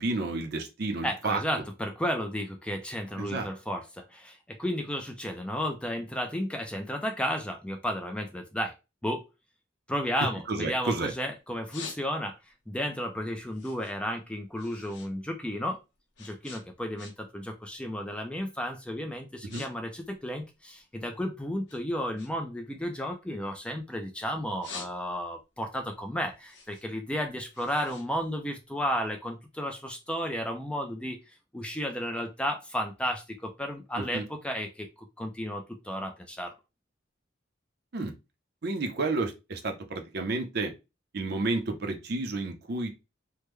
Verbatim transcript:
Pino, il destino, il Ecco, esatto, fatto. per quello dico che c'entra lui per Esatto. forza. E quindi cosa succede? Una volta entrati in ca cioè entrati a casa, mio padre ovviamente ha detto: "Dai, boh, proviamo, Cos'è? vediamo Cos'è? cos'è, come funziona." Dentro la PlayStation due era anche incluso un giochino, giochino che poi è diventato il gioco simbolo della mia infanzia ovviamente, si Mh-mh. chiama Ratchet& and Clank, e da quel punto io il mondo dei videogiochi l'ho sempre diciamo, uhm, portato con me, perché l'idea di esplorare un mondo virtuale con tutta la sua storia era un modo di uscire dalla realtà fantastico per Mh-mh. all'epoca e che co continuo tuttora a pensarlo. Mh. Quindi quello è s è stato praticamente il momento preciso in cui